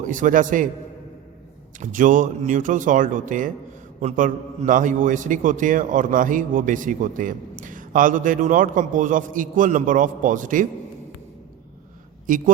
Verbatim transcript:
इस वजह से जो न्यूट्रल सॉल्ट होते हैं उन पर ना ही वो एसिडिक होते हैं और ना ही वो बेसिक होते हैं। although they do not compose of equal number of positive equal